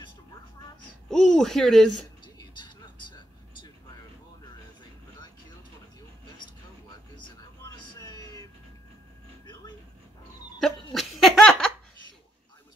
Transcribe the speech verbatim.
Just to work for us? Ooh, here it is. Indeed. Not to toot my own horn or anything, but I killed one of your best co-workers, and I want to say... Billy? Sure, I was